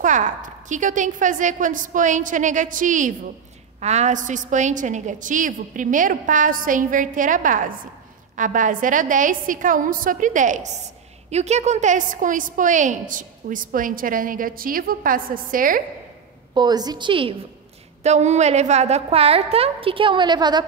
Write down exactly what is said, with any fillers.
quatro. O que, que eu tenho que fazer quando o expoente é negativo? Ah, se o expoente é negativo, o primeiro passo é inverter a base. A base era dez, fica um sobre dez. E o que acontece com o expoente? O expoente era negativo, passa a ser positivo. Então, um elevado à quarta, o que, que é um elevado à